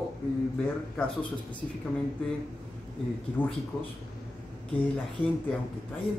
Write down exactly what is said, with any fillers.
eh, ver casos específicamente eh, quirúrgicos que la gente, aunque trae el